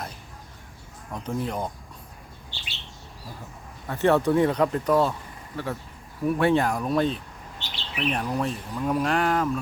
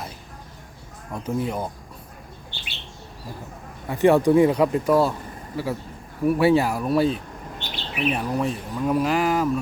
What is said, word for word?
เอาตัวนี้ออกนะครับอาที่เอาตัวนี้แหละครับไปต่อแล้วก็มุ้งไผ่หยาลงมาอีกไผ่หยาลงมาอีกมันงามๆ